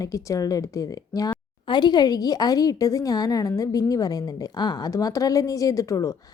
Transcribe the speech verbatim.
കിച്ചണിൽ എടുത്തത്. ഞാൻ അരി കഴുകി അരി ഇട്ടത് ഞാനാണെന്ന് ബിന്നി പറയുന്നുണ്ട്. ആ അത് മാത്രമല്ലേ നീ ചെയ്തിട്ടുള്ളൂ,